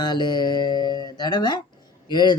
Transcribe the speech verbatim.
நாலு தடவை ஏழு